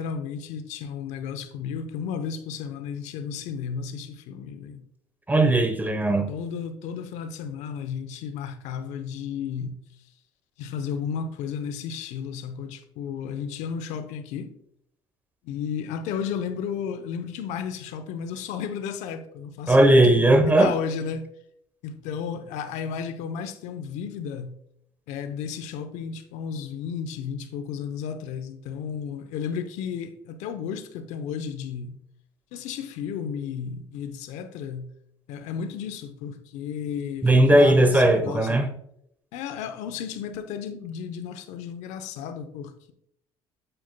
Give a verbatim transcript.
Geralmente tinha um negócio comigo que uma vez por semana a gente ia no cinema assistir filme, velho. Olha aí que legal. Todo, todo final de semana a gente marcava de, de fazer alguma coisa nesse estilo, sacou? Tipo, a gente ia no shopping aqui e até hoje eu lembro, eu lembro demais desse shopping, mas eu só lembro dessa época, eu não faço Olha ideia de aí, como que tá aham. hoje, né? Então, a, a imagem que eu mais tenho vívida é desse shopping, tipo, há uns vinte vinte e poucos anos atrás. Então, eu lembro que até o gosto que eu tenho hoje de, de assistir filme e etcétera, é, é muito disso, porque Vem vem daí lá dessa desse época, negócio. né? É, é, é um sentimento até de, de, de nostalgia engraçado, porque